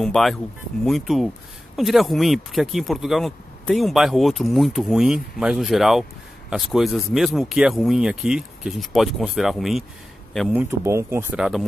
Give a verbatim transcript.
Um bairro muito, não diria ruim, porque aqui em Portugal não tem um bairro ou outro muito ruim, mas no geral as coisas, mesmo o que é ruim aqui, que a gente pode considerar ruim, é muito bom, considerado